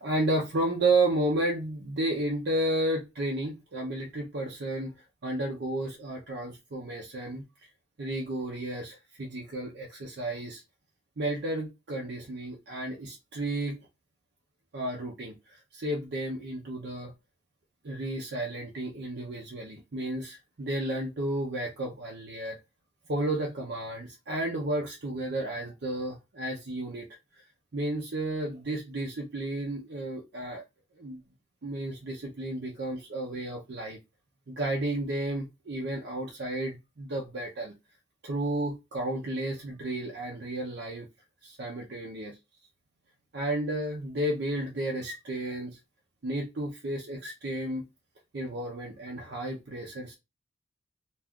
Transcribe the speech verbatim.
And uh, from the moment they enter training, a military person undergoes a transformation, rigorous physical exercise, mental conditioning, and strict uh, routine shape them into the Re-silencing individually means they learn to wake up earlier, follow the commands, and works together as the as unit. Means uh, this discipline uh, uh, means discipline becomes a way of life, guiding them even outside the battle through countless drill and real life simultaneous and uh, they build their strengths, need to face extreme environment and high pressure